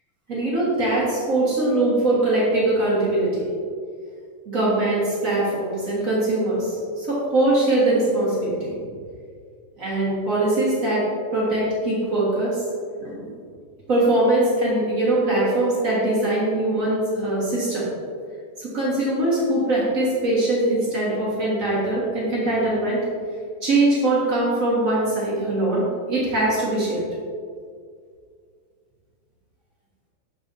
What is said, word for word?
And you know, that's also room for collective accountability. Governments, platforms, and consumers. So all share the responsibility. And policies that protect gig workers, performance, and you know platforms that design humans uh, system. So consumers who practice patience instead of entitle and entitlement, change won't come from one side alone. It has to be shared.